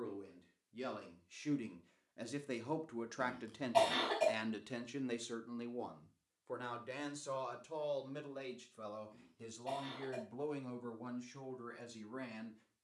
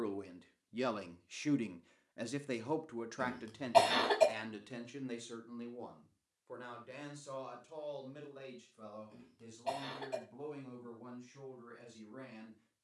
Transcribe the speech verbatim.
whirlwind, yelling, shooting, as if they hoped to attract attention, and attention they certainly won. For now Dan saw a tall, middle-aged fellow, his long beard blowing over one shoulder as he ran,